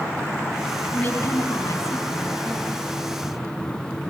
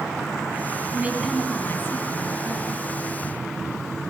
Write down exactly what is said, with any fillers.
May